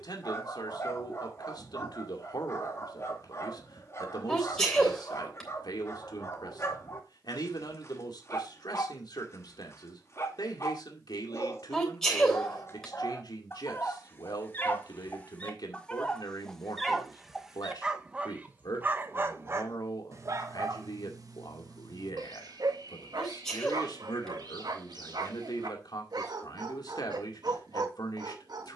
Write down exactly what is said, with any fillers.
Attendants are so accustomed to the horrors of the place that the most sickly sight fails to impress them. And even under the most distressing circumstances, they hasten gaily to and fro, exchanging jests well calculated to make an ordinary mortal's flesh creep. Mirth and morrow of tragedy at Poivriere. For the mysterious murderer, whose identity Lecoq was trying to establish, had furnished